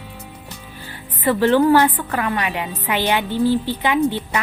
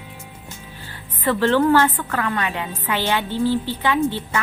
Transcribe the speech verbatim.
Sebelum masuk Ramadan, saya dimimpikan di